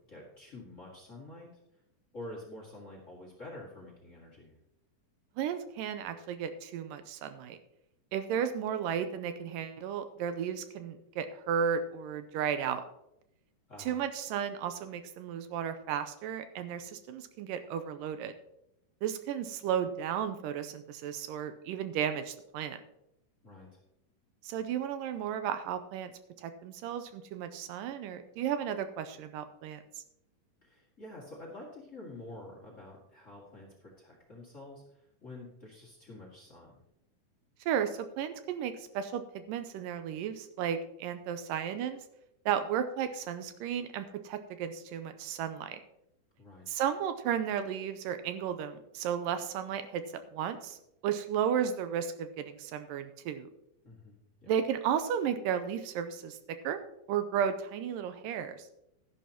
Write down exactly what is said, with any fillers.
get too much sunlight, or is more sunlight always better for making energy? Plants can actually get too much sunlight. If there's more light than they can handle, their leaves can get hurt or dried out. Too much Uh-huh. sun also makes them lose water faster, and their systems can get overloaded. This can slow down photosynthesis or even damage the plant. Right. So, do you want to learn more about how plants protect themselves from too much sun, or do you have another question about plants? Yeah, so I'd like to hear more about how plants protect themselves when there's just too much sun. Sure. So plants can make special pigments in their leaves, like anthocyanins, that work like sunscreen and protect against too much sunlight. Right. Some will turn their leaves or angle them so less sunlight hits at once, which lowers the risk of getting sunburned too. Hmm. Yeah. They can also make their leaf surfaces thicker or grow tiny little hairs.